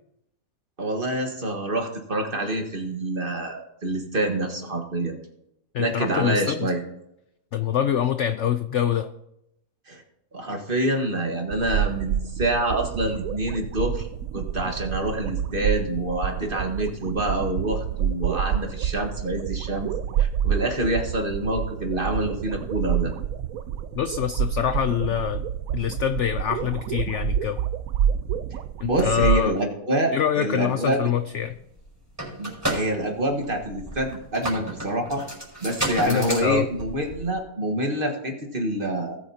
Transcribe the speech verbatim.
والله يا اسطى رحت اتفرجت عليه في ال في الاستاد نفسه حرفيا. انت نكد رحت عليا الاستاد؟ شويه. ده الموضوع بيبقى متعب قوي في الجو ده. حرفيا يعني انا من الساعه اصلا اتنين الظهر كنت عشان اروح الاستاد، وعديت على المترو بقى ورحت وقعدنا في الشمس في عز الشمس، وفي الاخر يحصل الموقف اللي عمله فينا كولر ده. بص بس بصراحة ال- الاستاد بيبقى احلى بكتير يعني الجو. انت بص هي ايه الاجواء رأيك اللي حصل في الاجواء الماتش يعني؟ هي الاجواء بتاعت الاستاد اجمد بصراحه. بس يعني هو بس اه ايه، ممله ممله في حته